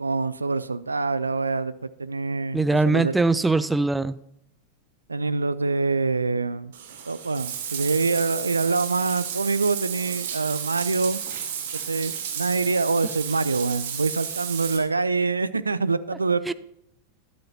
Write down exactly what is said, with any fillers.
como un super soldado, la wea, después tenés... Literalmente un super soldado. Tenés los de... Bueno, si queréis ir al lado más cómico, tenéis a Mario. Ese, nadie diría, oh, ese es Mario, weón. Voy saltando en la calle, aplastando de...